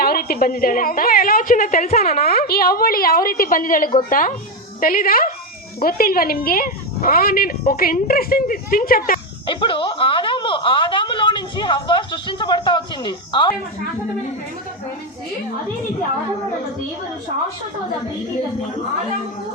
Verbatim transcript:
ಯಾವ ರೀತಿ ಬಂದಿದ್ದಾಳೆ ಅಂತ ಎಲ್ಲ వచ్చిన తెలుసా నానా ಈ ಅವ್ವಳು ಯಾವ ರೀತಿ ಬಂದಿದ್ದಾಳೆ ಗೊತ್ತಾ తెలీదా ಗೊತ್ತಿಲ್ವಾ ನಿಮಗೆ ఆ నేను ఒక ఇంట్రెస్టింగ్ థింగ్ చెప్తా ఇప్పుడు ఆదాము ఆదాములో నుంచి హవ్వ సృష్టించబడతా వచ్చింది శాశ్వతమైన ప్రేమతో ప్రేమించి అదే రీతి ఆదామును దేవుడు శాశ్వతమైన ప్రీతితో ఆదాము